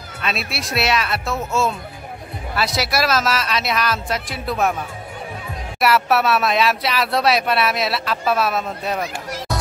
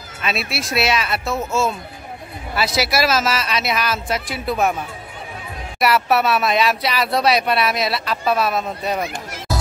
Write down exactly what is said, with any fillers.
आणि ती श्रेया आता ओम, हा शेखर मामा आणि हा आमचा चिंटू मामा. आप्पा मामा हे आमचे आजोबा आहे पण आम्ही याला आप्पा मामा म्हणतोय बघा.